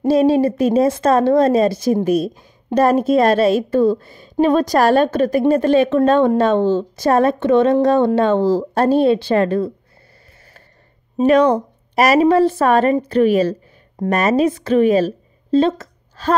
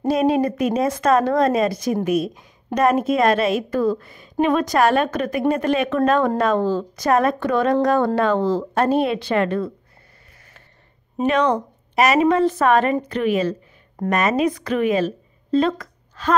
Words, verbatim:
నేను నిన్ను తినేస్తాను అని అరిచింది. దానికి ఆ రైతు, నువ్వు చాలా కృతజ్ఞత లేకుండా ఉన్నావు, చాలా క్రూరంగా ఉన్నావు అని ఏడ్చాడు. No, animals aren't cruel, man is cruel. Look